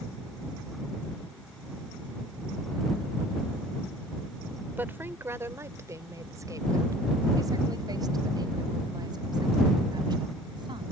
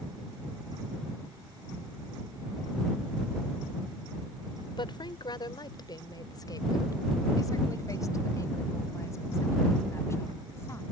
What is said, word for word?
But Frank rather liked being made the scapegoat. He certainly faced the inevitable rise of resentment without showing any sign.